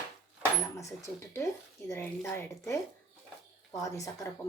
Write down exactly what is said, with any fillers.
நல்லா மசிச்சு விட்டுட்டு இது ரெண்டாக எடுத்து பாதி சர்க்கரை பொங்கல்